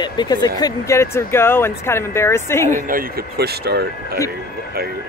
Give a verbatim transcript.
because yeah. they couldn't get it to go, and it's kind of embarrassing. I didn't know you could push start a, a